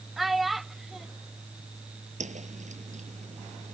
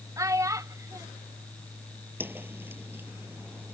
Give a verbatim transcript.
I actually